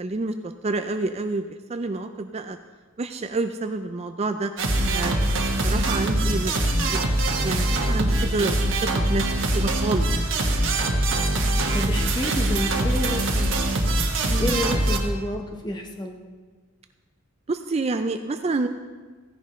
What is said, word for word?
بيخلّيني متوتّرة أوي، أوي، وبيحصل لي مواقف بقى وِحشة أوي بسبب الموضوع ده، فبصراحة عندي م يعني عندي كده ثقة في نفسي كده خالص. طب احكي لي ده إيه ممكن إيه ممكن من المواقف يحصل؟ بُصّي، يعني مثلًا